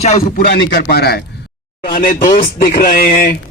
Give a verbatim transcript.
उसको पूरा नहीं कर पा रहा है। पुराने दोस्त दिख रहे हैं।